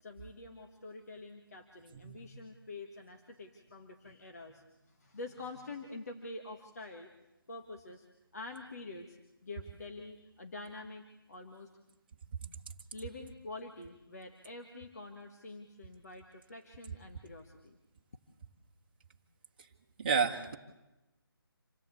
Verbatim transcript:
It's a medium of storytelling capturing ambition, faiths, and aesthetics from different eras. This constant interplay of style, purposes, and periods gives Delhi a dynamic, almost living quality where every corner seems to invite reflection and curiosity. Yeah,